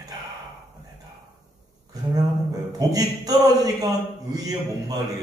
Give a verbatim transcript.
은혜다, 은혜다. 그 설명하는 거예요. 복이 떨어지니까 의에 목마르게